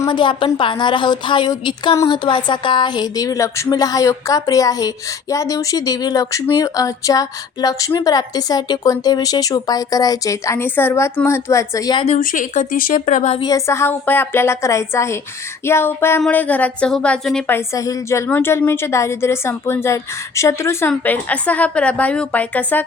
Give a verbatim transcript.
मध्ये आपण पाहणार आहोत. हा योग इतका महत्त्वाचा का आहे, देवी लक्ष्मीला हा योग का प्रिय आहे, या दिवशी देवी लक्ष्मी च्या लक्ष्मी प्राप्तीसाठी कोणते विशेष उपाय करायचे आणि सर्वात महत्त्वाचं या दिवशी एक अतिशय प्रभावी असा हा उपाय आपल्याला करायचा आहे. या उपायामुळे घरात चहूबाजूने पैसा येईल, जन्मोजन्मीचे दारिद्र्य संपून जाईल, शत्रू संपेल. असा हा प्रभावी उपाय कसा